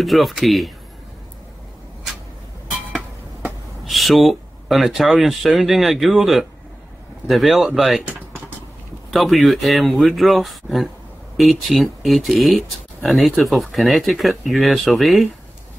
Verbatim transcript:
of key. So an Italian sounding, I googled it, developed by W M Woodruff in eighteen eighty-eight, a native of Connecticut, U S of A.